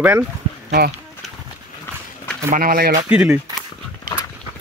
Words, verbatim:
Ben? Oh. Mana malah ya? Lagi jadi.